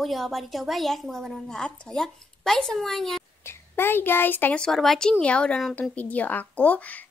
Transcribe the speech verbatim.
Jawaban dicoba ya, semoga bermanfaat. So ya, bye semuanya. Bye guys, thanks for watching ya udah nonton video aku.